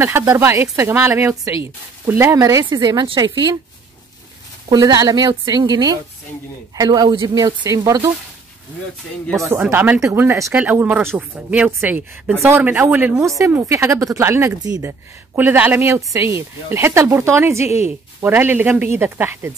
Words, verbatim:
لحد أربعة إكس يا جماعه على مية وتسعين، كلها مراسي زي ما انتم شايفين. كل ده على مية وتسعين جنيه. مية وتسعين جنيه حلو قوي. دي ب مية وتسعين برده. مية وتسعين جنيه. بصوا انتوا عمالين تجيبوا لنا اشكال اول مره اشوفها. مية وتسعين بنصور من اول الموسم وفي حاجات بتطلع لنا جديده. كل ده على مية وتسعين. الحته البرتقاني دي ايه؟ وريها لي اللي جنب ايدك تحت دي.